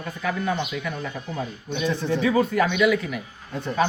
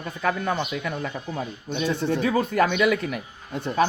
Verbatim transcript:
কাছে কাদের নাম আছে এখানে লেখা কুমারী ডিভোর্সি আমি এটা লিখি নাই। আচ্ছা